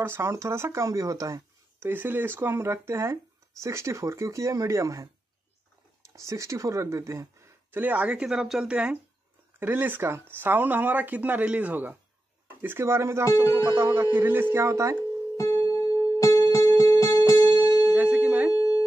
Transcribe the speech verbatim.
और साउंड थोड़ा सा कम भी होता है, तो इसीलिए इसको हम रखते हैं सिक्सटी फोर, क्योंकि ये मीडियम है, सिक्सटी फोर रख देते हैं। चलिए आगे की तरफ चलते हैं। रिलीज का साउंड हमारा कितना रिलीज होगा, इसके बारे में तो आप सबको पता होगा कि रिलीज क्या होता है।